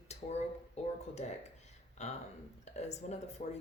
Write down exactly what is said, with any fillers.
Tarot Oracle deck. Um, it's one of the forty